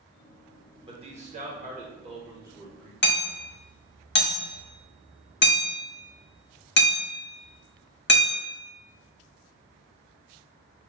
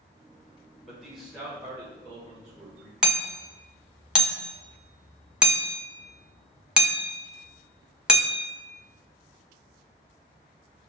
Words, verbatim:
But these stout-hearted pilgrims were creepy.